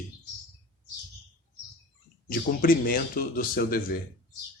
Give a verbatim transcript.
de cumprimento do seu dever.